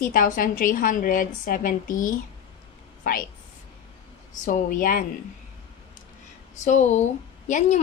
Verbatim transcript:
sixty thousand three hundred seventy-five. So, yan. So, yan yung